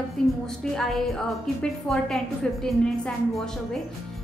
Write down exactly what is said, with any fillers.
mostly I uh, keep it for ten to fifteen minutes and wash away.